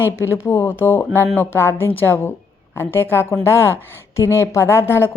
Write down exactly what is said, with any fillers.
నీ పిలుపుతో నన్ను ప్రార్థించావు. అంతేకాకుండా తినే పదార్థాలకు